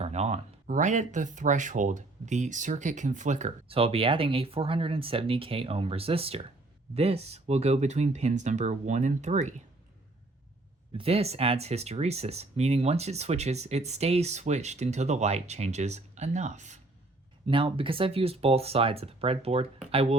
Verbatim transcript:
turn on. Right at the threshold, the circuit can flicker, so I'll be adding a four hundred seventy K ohm resistor. This will go between pins number one and three. This adds hysteresis, meaning once it switches, it stays switched until the light changes enough. Now, because I've used both sides of the breadboard, I will